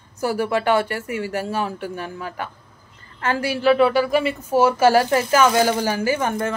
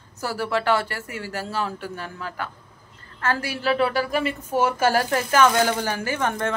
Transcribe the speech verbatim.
So dupatta వచ్చేసి ఈ విధంగా ఉంటుంది అనమాట. అండ్ దీంట్లో టోటల్గా మీకు ఫోర్ కలర్స్ అయితే అవైలబుల్ అండి. One by one